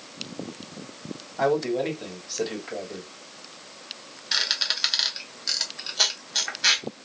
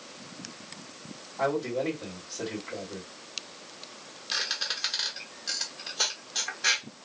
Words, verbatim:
I will do anything, said Hoopdriver.